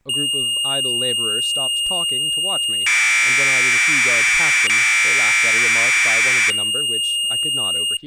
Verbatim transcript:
A group of idle laborers stopped talking to watch me, and when I was a few yards past them, they laughed at a remark by one of the number which I could not overhear.